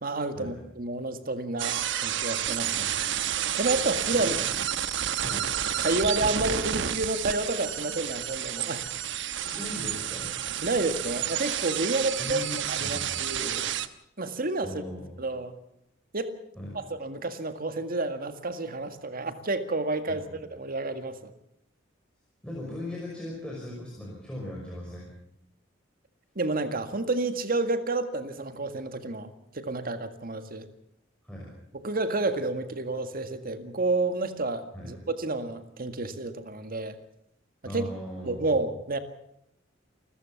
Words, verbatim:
まあ、アウトもおのずとみんな研究はしてますね。この後はプロの会話であんまり研究の会話とかしませんが、本当にしないですね。結構分野の違いとかありますし、まあ、するのはするんですけど、やっぱその昔の高専時代の懐かしい話とか結構毎回するので盛り上がります。なんか分野が違ったらそれこそなんか興味湧きません？でもなんか本当に違う学科だったんで、その高専の時も結構仲良かった友達、はい、僕が科学で思いっきり合成してて、向こうの人は人工知能の研究してるとかなんで、はい、結構もうね